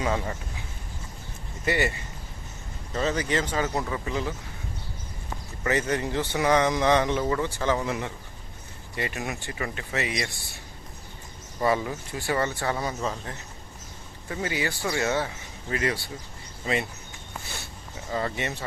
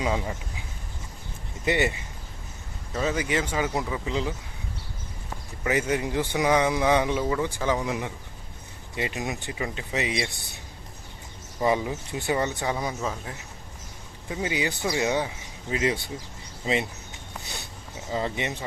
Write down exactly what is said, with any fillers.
అన్నట్టు. అయితే ఎవరైతే గేమ్స్ ఆడుకుంటారో పిల్లలు, ఇప్పుడైతే నేను చూస్తున్న దానిలో కూడా చాలామంది ఉన్నారు, ఎయిటీన్ నుంచి ట్వంటీ ఫైవ్ ఇయర్స్ వాళ్ళు చూసేవాళ్ళు చాలామంది వాళ్ళే. అయితే మీరు చేస్తారు కదా వీడియోస్, ఐ మీన్ గేమ్స్